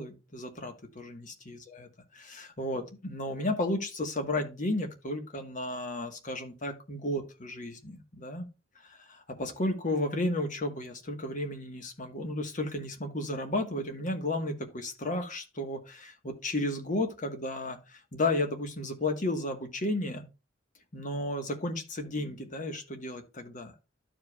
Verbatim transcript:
затраты тоже нести за это. Вот. Но у меня получится собрать денег только на, скажем так, год жизни, да. А поскольку во время учебы я столько времени не смогу, ну, то есть столько не смогу зарабатывать, у меня главный такой страх, что вот через год, когда, да, я, допустим, заплатил за обучение, но закончатся деньги, да, и что делать тогда?